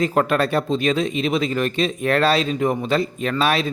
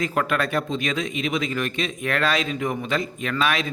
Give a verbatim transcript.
കൊട്ടടയ്ക്ക പുതിയത് ഇരുപത് കിലോയ്ക്ക് ഏഴായിരം രൂപ മുതൽ എണ്ണായിരം